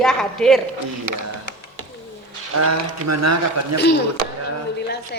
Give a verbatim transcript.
Ya hadir. Iya. Uh, gimana kabarnya Bu? Alhamdulillah sehat.